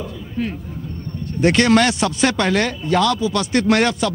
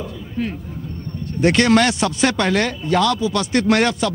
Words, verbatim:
देखिए, मैं सबसे पहले यहाँ उपस्थित मेरे सब